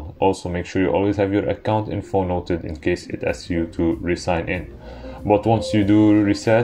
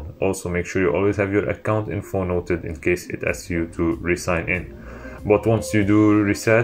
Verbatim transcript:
Also make sure you always have your account info noted in case it asks you to resign in. But once you do reset,